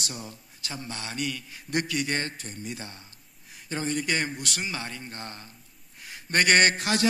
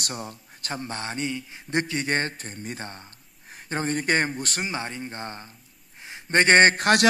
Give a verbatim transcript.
참 많이 느끼게 됩니다. 여러분, 이게 무슨 말인가? 내게 가장